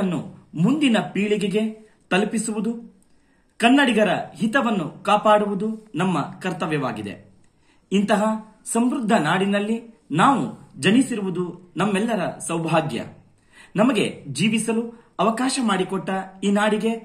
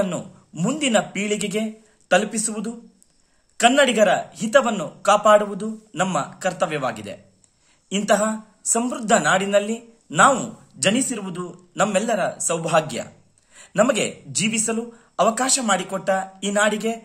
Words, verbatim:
ಮುಂದಿನ ಪೀಳಿಗೆಗೆ ತಲುಪಿಸುವುದು, ಕನ್ನಡಿಗರ ಹಿತವನ್ನು ಕಾಪಾಡುವುದು ನಮ್ಮ ಕರ್ತವ್ಯವಾಗಿದೆ. ಇಂತಹ ಸಮೃದ್ಧ ನಾಡಿನಲ್ಲಿ ನಾವು ಜನಿಸಿರುವುದು ನಮ್ಮೆಲ್ಲರ ಸೌಭಾಗ್ಯ. ನಮಗೆ ಜೀವಿಸಲು ಅವಕಾಶ ಮಾಡಿಕೊಟ್ಟ ಈ ನಾಡಿಗೆ